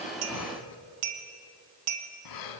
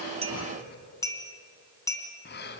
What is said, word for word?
(no speech)